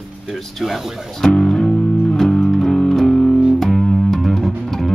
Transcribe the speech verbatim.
There's two amplifiers.